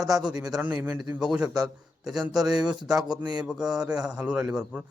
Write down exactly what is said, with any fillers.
दात होती मित्रांनो ही मेंढी तुम्ही बघू शकता. त्याच्यानंतर व्यवस्थित दाखवत नाही बघा, अरे हलू राहिली भरपूर.